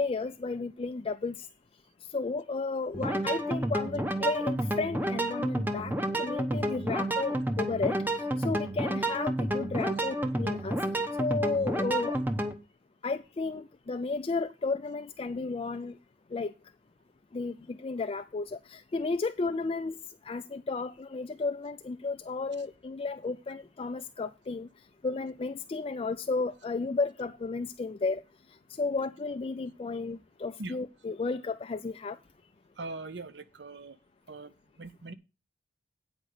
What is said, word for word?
players while we playing doubles. So uh, what I think one will play in front and one in back to maintain the rapport over it, so we can have the good rapport between us. So uh, I think the major tournaments can be won like the between the rappos. The major tournaments, as we talk, no major tournaments includes all England Open, Thomas Cup team, women men's team, and also uh, Uber Cup women's team there. So, what will be the point of Yeah, view the World Cup as you have? uh, yeah, like uh, uh, many, many